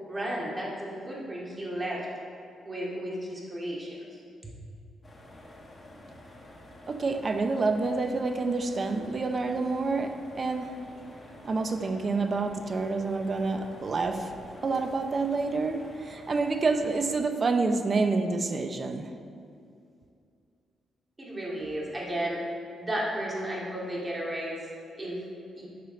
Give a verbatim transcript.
brand, that's the footprint he left with with his creations. Okay, I really love this. I feel like I understand Leonardo more, and I'm also thinking about the turtles, and I'm gonna laugh a lot about that later. I mean, because it's still the funniest naming decision. It really is. Again, that person, I hope they get a raise if